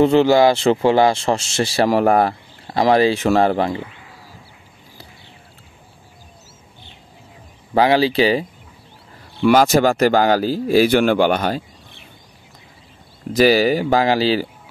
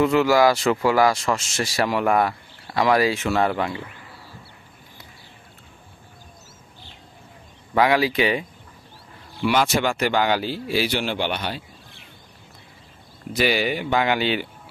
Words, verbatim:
সুজলা সুফলা শস্যে শ্যামলা আমার এই সোনার বাংলা। বাঙালিকে মাছে ভাতে বাঙালি এই জন্য বলা হয় যে বাঙালির